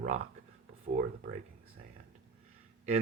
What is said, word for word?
rock before the breaking sand.